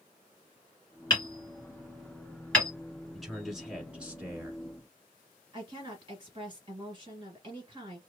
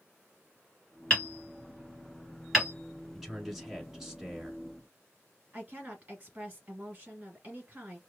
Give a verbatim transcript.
He turned his head to stare. I cannot express emotion of any kind